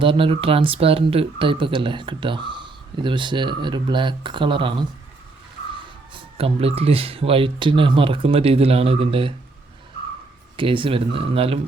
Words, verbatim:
സാധാരണ ഒരു ട്രാൻസ്പാരൻറ്റ് ടൈപ്പൊക്കെ അല്ലേ കിട്ടുക, ഇത് പക്ഷേ ഒരു ബ്ലാക്ക് കളറാണ്. കംപ്ലീറ്റ്ലി വൈറ്റിനെ മറക്കുന്ന രീതിയിലാണ് ഇതിൻ്റെ കേസ് വരുന്നത്. എന്നാലും